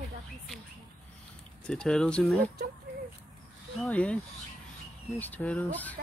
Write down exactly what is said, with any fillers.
Is there turtles in there? Oh yeah, there's turtles.